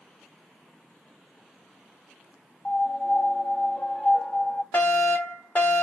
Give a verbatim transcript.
(no speech)